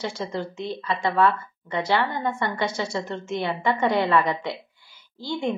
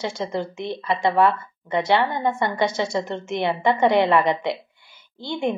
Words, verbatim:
ಚತುರ್ಥಿ ಅಥವಾ ಗಜಾನನ ಸಂಕಷ್ಟ ಚತುರ್ಥಿ ಅಂತ ಕರೆಯಲಾಗತ್ತೆ. ಈ ದಿನ